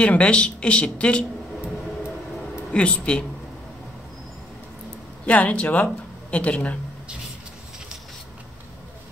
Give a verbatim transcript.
yirmi beş eşittir yüz pi. Yani cevap Edirne.